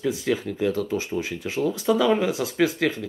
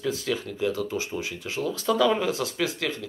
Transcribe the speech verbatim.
Спецтехника — это то, что очень тяжело восстанавливается. Спецтехника